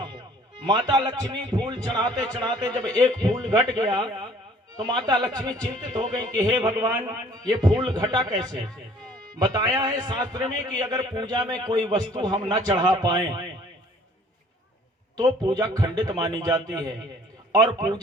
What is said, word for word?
माता लक्ष्मी फूल चढ़ाते चढ़ाते जब एक फूल घट गया तो माता लक्ष्मी चिंतित हो गई कि हे भगवान, ये फूल घटा कैसे। बताया है शास्त्र में कि अगर पूजा में कोई वस्तु हम न चढ़ा पाए तो पूजा खंडित मानी जाती है और पूजा